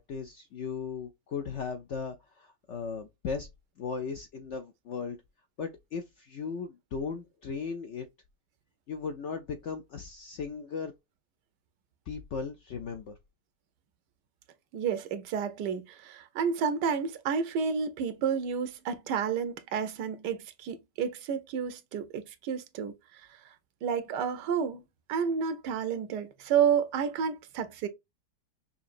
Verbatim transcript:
practice, you could have the uh, best voice in the world, but if you don't train it, you would not become a singer people remember. Yes, exactly. And sometimes I feel people use a talent as an excu- excuse to excuse to like uh, oh, I'm not talented, so I can't succeed.